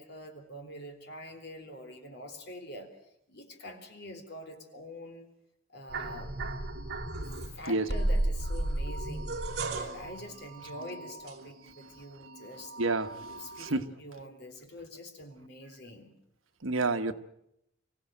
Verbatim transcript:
the Bermuda Triangle, or even Australia, each country has got its own uh, Yes. factor that is so amazing. And I just enjoy this topic with you, just Yeah. speaking to you on this. It was just amazing. Yeah. You